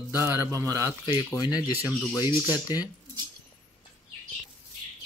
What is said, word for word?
मुत्तहदा अरब अमारात का ये कॉइन है जिसे हम दुबई भी कहते हैं।